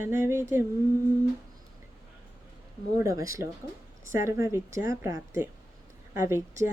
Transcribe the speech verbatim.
నైవేద్యం. మూడవ శ్లోకం. సర్వ విద్యా ప్రాప్తే. అవిద్య